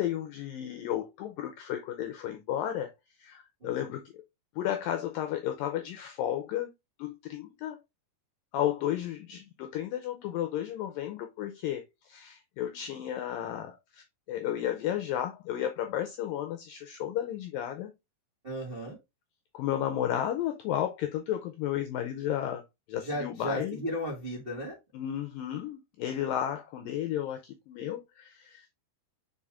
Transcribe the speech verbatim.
e um de outubro, que foi quando ele foi embora, eu lembro que, por acaso, eu estava eu estava de folga do trinta ao dois de de do trinta de outubro ao dois de novembro, porque eu tinha eh, eu ia viajar, eu ia pra Barcelona assistir o show da Lady Gaga Aham. com o meu namorado atual, porque tanto eu quanto o meu ex-marido já já Já seguiu o já baile. seguiram a vida, né? Uhum. Ele lá com o dele, eu aqui com o meu.